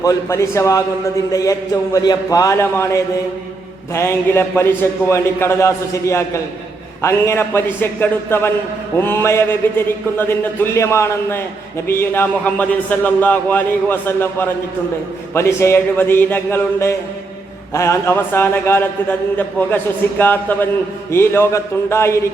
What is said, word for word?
അപ്പോൾ പലിശവാങ്ങുന്നതിൻ്റെ ഏറ്റവും വലിയ പാലമാണേത്? ബാങ്കിലെ പലിശയ്ക്ക് വേണ്ടി കടലാസ് ശരിയാക്കൽ. അങ്ങനെ പലിശക്കെടുത്തവൻ ഉമ്മയെ വ്യഭിചരിക്കുന്നതിന് തുല്യമാണെന്ന് നബിയുനാ മുഹമ്മദ് സല്ലല്ലാഹു അലൈഹി വസല്ലം പറഞ്ഞിട്ടുണ്ട്. പലിശ എഴുപത് ഇനങ്ങളുണ്ട്. അവസാന കാലത്ത് അതിൻ്റെ പുക ശ്വസിക്കാത്തവൻ ഈ ലോകത്തുണ്ടായിരിക്കും.